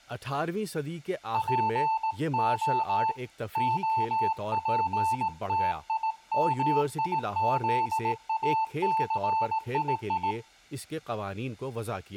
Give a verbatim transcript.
अठारहवीं सदी के आखिर में ये मार्शल आर्ट एक तफ़रीही खेल के तौर पर मज़ीद बढ़ गया और यूनिवर्सिटी लाहौर ने इसे एक खेल के तौर पर खेलने के लिए इसके क़वानीन को वज़ा किया।